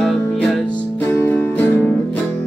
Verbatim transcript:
(no speech)